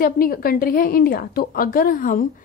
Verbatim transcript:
अपनी कंट्री है इंडिया, तो अगर हम